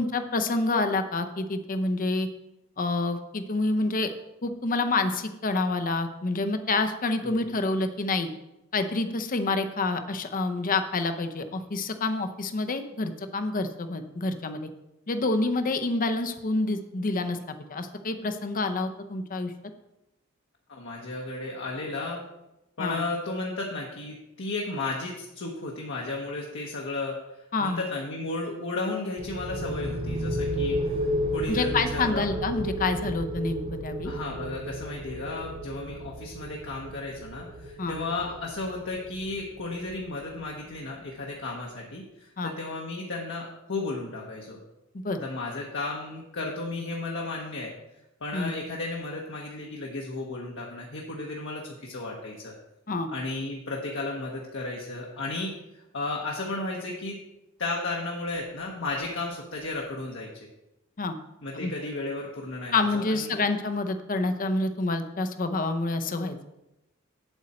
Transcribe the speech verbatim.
तुमचा प्रसंग आला का, की तिथे म्हणजे अ, की तुम्ही म्हणजे खूप तुम्हाला मानसिक तणाव आला, म्हणजे मग त्याच क्षणी तुम्ही हं. ठरवलं, की नाही काहीतरी इथं सीमारेखा अशा अ, म्हणजे आखायला पाहिजे. ऑफिसचं काम ऑफिसमध्ये, घरचं काम घरचं म घरच्यामध्ये. म्हणजे दोन्हीमध्ये इम्बॅलन्स होऊन दिस दिला नसला पाहिजे. असं काही प्रसंग आला होता तुमच्या आयुष्यात? हां, माझ्याकडे आलेला, पण हां, अ, तो म्हणतात ना, की ती एक माझीच चूक होती. माझ्यामुळेच ते सगळं हां. म्हणतात ना, मी मोड ओढावून घ्यायची मला सवय होती. जसं की कोणी म्हणजे जर काय विचारलं सांगाल का? म्हणजे काय झालं होतं नेमकं त्यावेळी? हां, बघा कसं माहिती आहे का, जेव्हा मी ऑफिसमध्ये काम करायचो ना, हां, तेव्हा असं होतं की कोणी जरी मदत मागितली ना एखाद्या कामासाठी, तर हां. तेव्हा मी त्यांना हो बोलून टाकायचो. बरं. आता माझं काम करतो मी हे मला मान्य आहे. पण अ, हं. एखाद्याने मदत मागितली की लगेच हो बोलून टाकणं हे कुठेतरी मला चुकीचं वाटायचं. हां, आणि प्रत्येकाला मदत करायचं आणि अ, असं पण व्हायचं की त्या कारणामुळे आहेत ना, माझे काम स्वतःचे रखडून जायचे. हां. मग ते कधी वेळेवर पूर्ण नाही हां, व्हायचं म्हणजे आणि सगळ्यांच्या मदत करण्याचा म्हणजे तुमच्या स्वभावामुळे असं व्हायचं.